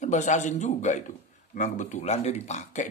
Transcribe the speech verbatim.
Bahasa asing juga itu. Memang kebetulan dia dipakai